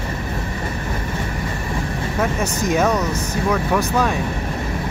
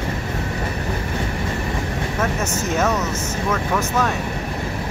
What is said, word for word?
That S C L is Seaboard Coastline.